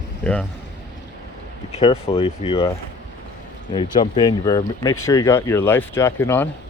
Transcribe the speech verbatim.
Yeah. Be careful if you, uh, you know, you jump in. You better make sure you got your life jacket on.